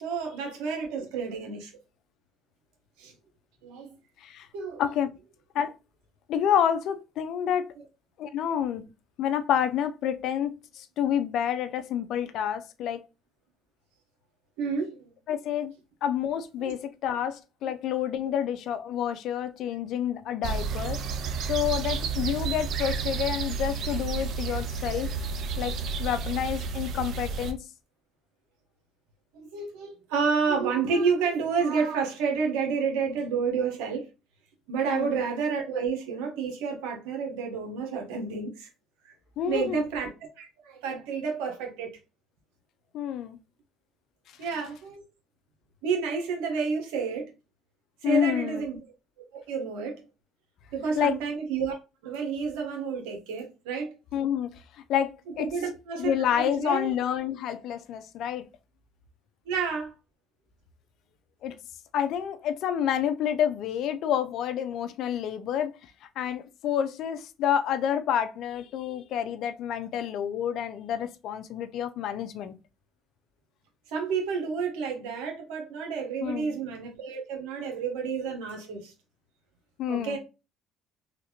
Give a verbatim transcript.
So that's where it is creating an issue. Okay. And do you also think that, you know, when a partner pretends to be bad at a simple task, like Hmm. if I say a most basic task like loading the dishwasher, changing a diaper, so that you get frustrated and just to do it yourself, like weaponized incompetence. Uh, one thing you can do is get frustrated, get irritated, do it yourself. But I would rather advise, you know, teach your partner if they don't know certain things. Make them practice until they perfect it. Hmm. Yeah. Be nice in the way you say it. Say that it is Hmm. important that you know it. Because Like, sometimes if you are not well, he is the one who will take care, right? hmm like To put it it's across in a nice relies on way, learned helplessness, right? yeah. It's, I think it's a manipulative way to avoid emotional labor and forces the other partner to carry that mental load and the responsibility of management. Some people do it like that, but not everybody is Hmm. manipulative, not everybody is a narcissist. Hmm. Okay.